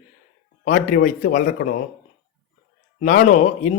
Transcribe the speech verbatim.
ஆற்றி வைத்து வளர்க்கணும். நானும் இன்னும்